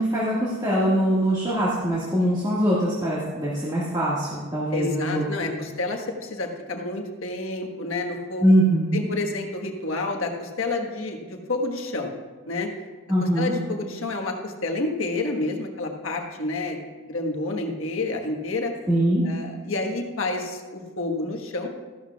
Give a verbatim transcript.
faz a costela no no churrasco, mas como não são as outras, parece que deve ser mais fácil, talvez Exato. Não, é o costela você precisa ficar muito tempo, né, no fogo. Tem, Uhum. por exemplo, o ritual da costela de de fogo de chão, né. A costela de Aham. fogo de chão é uma costela inteira mesmo, aquela parte, né, grandona inteira inteira, Sim. hã, e aí faz o fogo no chão